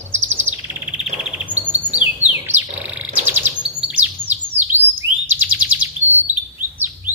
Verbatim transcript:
(no speech)